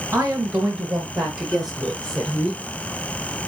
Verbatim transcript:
"I am going to walk back to Guestwood," said he.